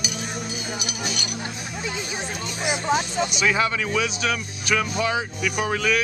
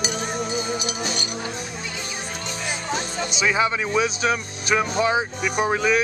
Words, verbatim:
So you have any wisdom to impart before we leave?